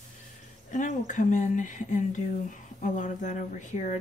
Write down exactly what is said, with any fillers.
And I will come in and do a lot of that over here.